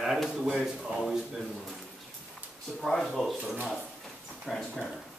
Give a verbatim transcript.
That is the way it's always been. Surprise votes are not transparent.